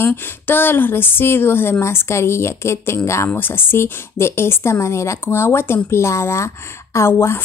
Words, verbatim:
todos los residuos de mascarilla que tengamos así de esta manera, con agua templada, agua